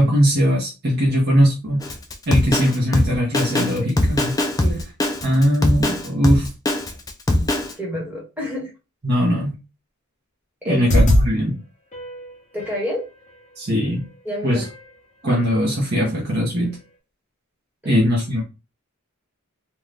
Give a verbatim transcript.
con Sebas, el que yo conozco, el que siempre se mete a la clase de lógica. Ah, uff. ¿Qué pasó? No, no. Él me cae muy bien. ¿Te cae bien? Sí. Pues cuando Sofía fue a CrossFit y nos fuimos.